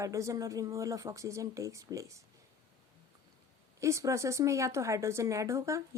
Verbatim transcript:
Hydrogen और removal of oxygen takes place. इस process में या तो हाइड्रोजन ऐड होगा